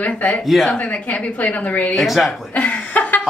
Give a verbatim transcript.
with it. Yeah. Something that can't be played on the radio. Exactly.